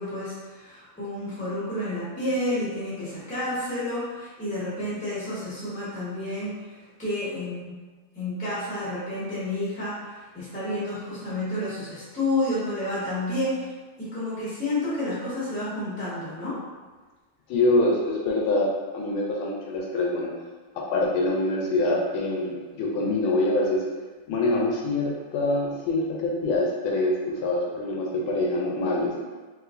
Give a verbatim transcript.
pues, un forúnculo en la piel y tienen que sacárselo, y de repente a eso se suma también que en en casa, de repente, mi hija está viendo justamente lo de sus estudios, no le va tan bien, y como que siento que las cosas se van juntando, ¿no? Tío, es, es verdad, a mí me pasa mucho el estrés. Bueno, aparte de la universidad, em, yo con mi novia a veces manejamos cierta, cierta cantidad de estrés, tú sabes, problemas de pareja normales.